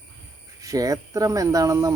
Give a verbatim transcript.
ക്ഷേത്രം എന്താണെന്ന്